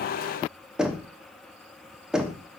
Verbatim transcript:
(no speech)